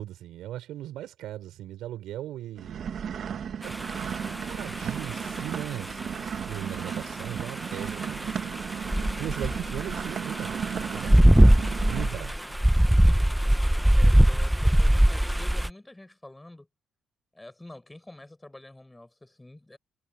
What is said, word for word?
assim. Eu acho que é um dos mais caros, assim, mesmo de aluguel e. Muita gente falando, é, assim, não, quem começa a trabalhar em home office assim,